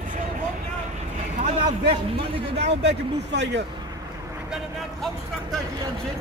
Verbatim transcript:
Ga nou weg, man. Ik ben nou een beetje moe van je. Ik ben er net gauw straks tegen je aan zitten.